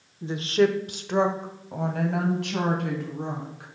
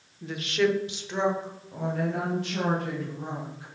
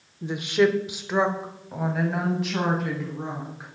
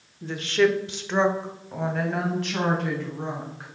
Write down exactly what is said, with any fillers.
The ship struck on an uncharted rock.